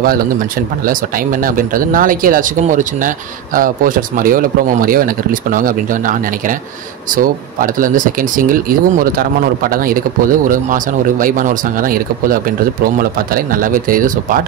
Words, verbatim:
அதில் வந்து மென்ஷன் பண்ணலை. ஸோ டைம் என்ன அப்படின்றது நாளைக்கு ஏதாச்சும் ஒரு சின்ன போஸ்டர்ஸ் மாதிரியோ இல்லை ப்ரோமோ மாதிரியோ எனக்கு ரிலீஸ் பண்ணுவாங்க அப்படின்ட்டு நான் நினைக்கிறேன். ஸோ படத்தில் வந்து செகண்ட் சிங்கிள் இதுவும் ஒரு தரமான ஒரு படம் தான் இருக்க போகுது, ஒரு மாதம் ஒரு வைபான ஒரு சாங்காக தான் இருக்க போகுது அப்படின்றது ப்ரோமோவில் பார்த்தாலே நல்லாவே தெரியுது. ஸோ பாட்டு